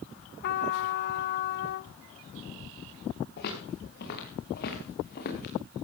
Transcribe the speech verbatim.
(no speech)